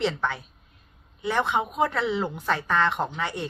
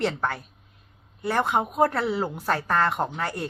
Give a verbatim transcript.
เปลี่ยนไปแล้วเขาโคตรหลงสายตาของนายเอก